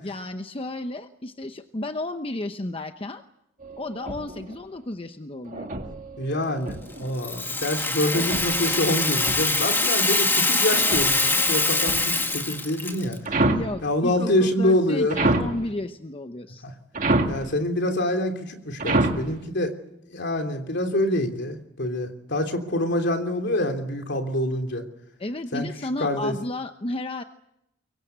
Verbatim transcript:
Yani şöyle, işte şu ben on bir yaşındayken o da on sekiz on dokuz yaşında oluyor. Yani. Aa, gerçi dördüncü sınıf yaşı on bir. Zaten böyle sekiz yaş diyor. Şöyle kafam sekiz dedin ya. Yok. Ya on altı yaşında oluyor. on bir yaşında oluyorsun. Yani senin biraz ailen küçükmüş gerçi. Benimki de yani biraz öyleydi. Böyle daha çok korumacı anne oluyor yani büyük abla olunca. Evet, bir Sen de küçük sana kardeş. abla herhalde